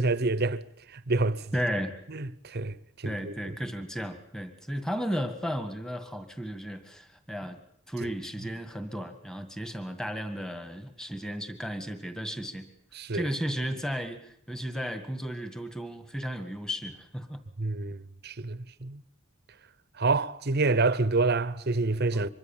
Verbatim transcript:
一下自己的量料子。对对对对，各种酱，对，所以他们的饭我觉得好处就是，哎呀，处理时间很短，然后节省了大量的时间去干一些别的事情。这个是，确实在，尤其在工作日周中非常有优势。嗯，是的，是的。好，今天也聊挺多啦，谢谢你分享。